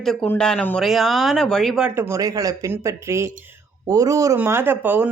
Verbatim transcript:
உண்டான முறையான வழிபாட்டு முறைகளை பின்பற்றி ஒரு ஒரு மாத பௌர்ணமி